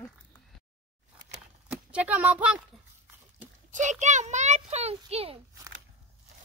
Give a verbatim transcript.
Check out my pumpkin. Check out my pumpkin.